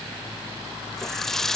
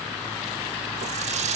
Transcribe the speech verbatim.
(no speech)